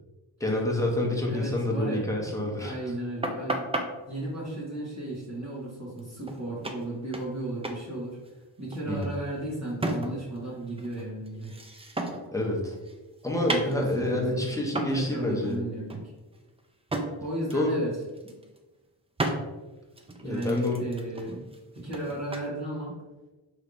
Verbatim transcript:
Genelde zaten birçok Evet, insanın da var böyle ya. hikayesi vardır. Aynen öyle. Ben yeni başladığın şey işte ne olursa olsun spor olur, bir hobi olur, bir şey olur. Bir kere ara verdiysen tam alışmadan gidiyor yani. Evet. Ama ha- yani hiçbir şey için geç değil bence. O yüzden Doğru. evet. Evet, ben de o- Yani e, bir kere ara verdin ama